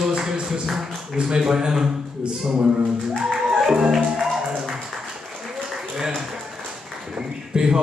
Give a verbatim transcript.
It was made by Emma. It was somewhere around here. Yeah. Be